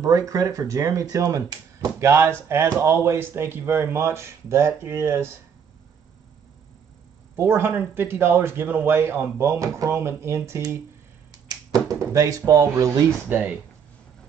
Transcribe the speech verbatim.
break credit for Jeremy Tillman. Guys, as always, thank you very much. That is four hundred fifty dollars given away on Bowman Chrome and N T Baseball Release Day.